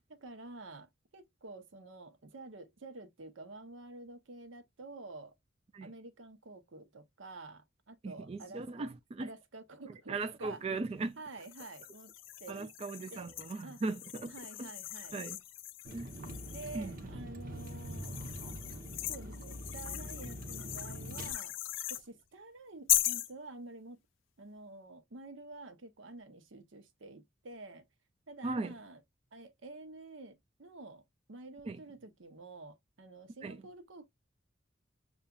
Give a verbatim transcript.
だから結構その ジャル、ジャルっていうかワンワールド系だとアはい。メリカン航空とか、あとアラスカ、一緒だ。アラスカ航空アラスコとか、ーク、はいはい持ってる。アラスカおじさんで、との。あ、はいはいはい。はい。で、あのーそうですね、スターアライアンスの場合は、私、スターアライアンスはあんまりも、あのーマイルは結構アナに集中していて、ただアはい。ナ、あ エーエヌエー のマイルをはい。取るときも、あのシンはい。ガポール航